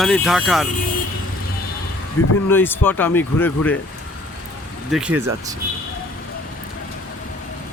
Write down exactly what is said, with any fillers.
ঢাকার বিভিন্ন স্পট আমি ঘুরে ঘুরে দেখিয়ে যাচ্ছি।